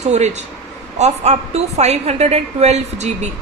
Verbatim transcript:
storage of up to five hundred twelve G B.